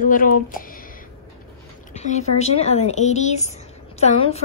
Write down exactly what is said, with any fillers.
little my version of an eighties phone